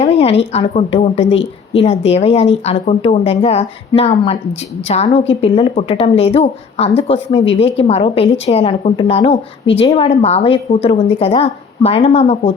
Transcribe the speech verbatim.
దేవయాని అనుకుంటూ ఉంటుంది. ఇలా దేవయాని అనుకుంటూ ఉండగా నా మ జానుకి పిల్లలు పుట్టడం లేదు, అందుకోసమే వివేక్కి మరో పెళ్లి చేయాలనుకుంటున్నాను. విజయవాడ మావయ్య కూతురు ఉంది కదా, మేనమామ కూతురు